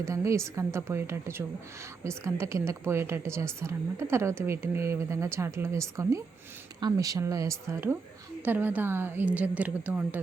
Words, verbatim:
విధంగా ఇసుకంతా పోయేటట్టు చూ ఇసుకంతా కిందకి పోయేటట్టు చేస్తారనమాట. తర్వాత వీటిని ఈ విధంగా చాటలో వేసుకొని ఆ మిషన్లో వేస్తారు. తర్వాత ఇంజన్ తిరుగుతూ ఉంటుంది.